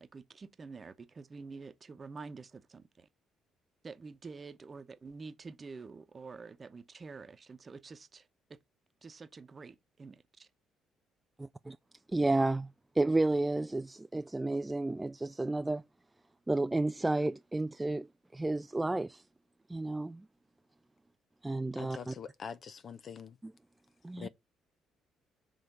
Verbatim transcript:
Like we keep them there because we need it to remind us of something that we did or that we need to do or that we cherish. And so it's just, it's just such a great image. Yeah, it really is. It's it's amazing. It's just another little insight into his life, you know. And I'd uh, love to add just one thing. Yeah.